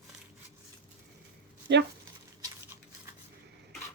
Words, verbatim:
Ja.